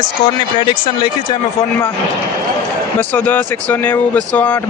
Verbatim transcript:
સ્કોરની prediction લખી છે અમે ફોનમાં બસો દસ એકસો નેવું બસો આઠ